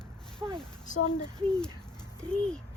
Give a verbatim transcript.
vijf, zonde vier, drie,